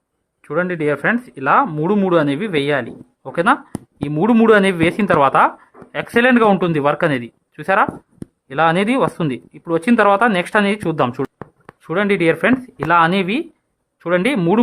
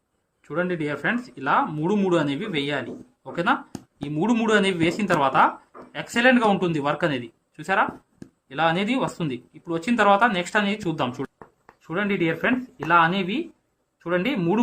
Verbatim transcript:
చూడండి dear friends, ఇలా మూడు మూడు అనేవి వేయాలి. ఓకేనా? ఈ మూడు మూడు అనేవి వేసిన తర్వాత ఎక్సలెంట్గా ఉంటుంది వర్క్ అనేది. చూసారా, ఇలా అనేది వస్తుంది. ఇప్పుడు వచ్చిన తర్వాత నెక్స్ట్ అనేది చూద్దాం. చూడండి డియర్ ఫ్రెండ్స్, ఇలా అనేవి చూడండి మూడు